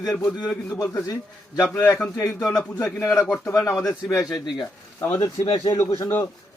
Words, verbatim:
প্রতিদিন কিন্তু বলতেছি যে আপনারা এখন থেকে কিন্তু আমরা পূজা কেনাকাটা করতে পারেন আমাদের সিবিআই সাইড থেকে। আমাদের সিবিআই সাইড লোকেশন